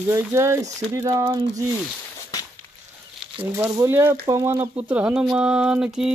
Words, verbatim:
जय जय श्री राम जी। एक बार बोलिए पवन पुत्र हनुमान की।